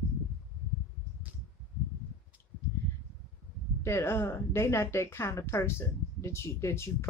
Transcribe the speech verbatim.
that uh they not that kind of person that you that you